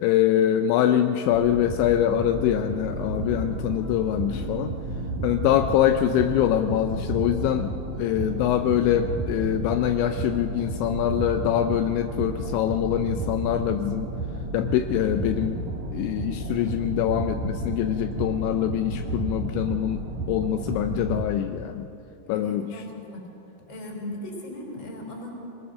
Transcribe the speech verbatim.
Eee, mali müşavir vesaire aradı yani abi, yani tanıdığı varmış falan. Hani daha kolay çözebiliyorlar bazı işleri. O yüzden e, daha böyle e, benden yaşça büyük insanlarla, daha böyle network'ü sağlam olan insanlarla bizim, ya be, e, benim e, iş sürecimin devam etmesini, gelecekte onlarla bir iş kurma planımın olması bence daha iyi yani. Ben öyle düşünüyorum.